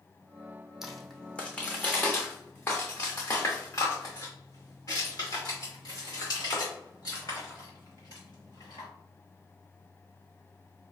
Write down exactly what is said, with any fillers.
(no speech)